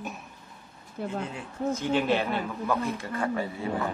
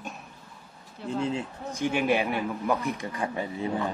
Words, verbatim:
นี่นี่สีแดงๆเนี่ยบักพริกกับขัดไปนี่